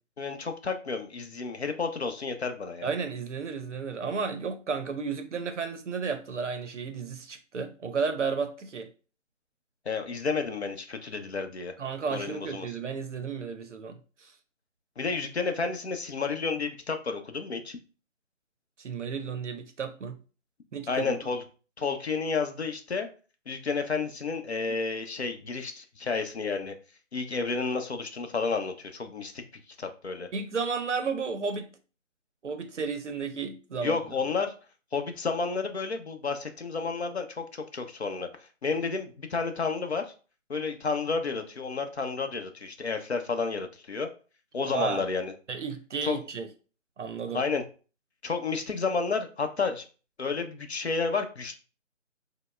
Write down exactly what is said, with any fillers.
Ben çok takmıyorum. İzleyeyim. Harry Potter olsun yeter bana ya. Aynen izlenir izlenir ama yok kanka bu Yüzüklerin Efendisi'nde de yaptılar aynı şeyi. Dizisi çıktı. O kadar berbattı ki. He, izlemedim ben hiç kötü dediler diye. Kanka aşırı Moralim kötüydü. bozulmasın. Ben izledim bile bir sezon. Bir de Yüzüklerin Efendisi'nde Silmarillion diye bir kitap var. Okudun mu hiç? Silmarillion diye bir kitap mı? Ne kitabı? Aynen Tol Tolkien'in yazdığı işte Yüzüklerin Efendisi'nin eee, şey giriş hikayesini yani ilk evrenin nasıl oluştuğunu falan anlatıyor. Çok mistik bir kitap böyle. İlk zamanlar mı bu Hobbit Hobbit serisindeki zamanlar? Yok onlar Hobbit zamanları böyle bu bahsettiğim zamanlardan çok çok çok sonra. Benim dediğim bir tane tanrı var. Böyle tanrılar yaratıyor. Onlar tanrılar yaratıyor. İşte elfler falan yaratılıyor. O zamanlar Ha, yani. e, ilk değil Çok ilk şey. Anladım. aynen çok mistik zamanlar. Hatta öyle bir güç şeyler var. Güç